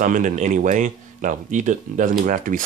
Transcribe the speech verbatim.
summoned in any way. No, he doesn't even have to be